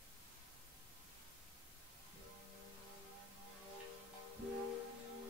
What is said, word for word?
(no speech)